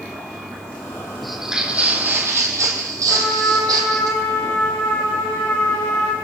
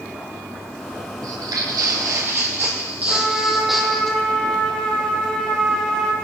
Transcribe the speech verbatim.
(no speech)